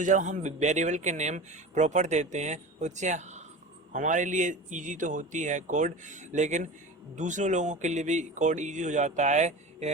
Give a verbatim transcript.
जब हम वेरिएबल के नेम प्रॉपर देते हैं उससे हमारे लिए इजी तो होती है कोड, लेकिन दूसरों लोगों के लिए भी कोड इजी हो जाता है।